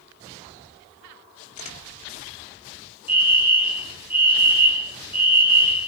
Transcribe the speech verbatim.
(no speech)